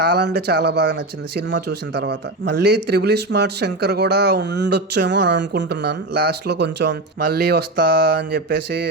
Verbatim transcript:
చాలా అంటే చాలా బాగా నచ్చింది సినిమా చూసిన తర్వాత. మళ్ళీ త్రిబుల్ స్మార్ట్ శంకర్ కూడా ఉండొచ్చేమో అని అనుకుంటున్నాను. లాస్ట్ లో కొంచెం మళ్ళీ వస్తా అని చెప్పేసి